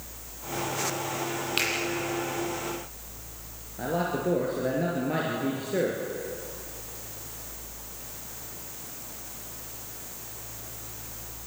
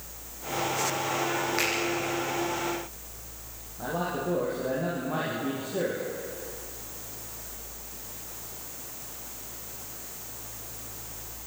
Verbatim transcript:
I locked the door so that nothing might be disturbed.